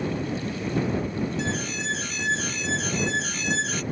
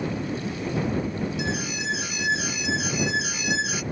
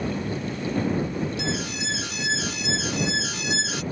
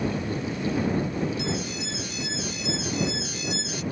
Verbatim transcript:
(no speech)